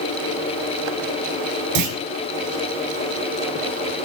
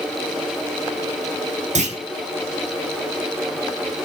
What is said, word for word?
(no speech)